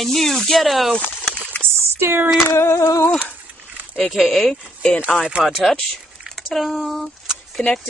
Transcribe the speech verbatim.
New ghetto stereo, aka an iPod Touch. Ta-da! Connected.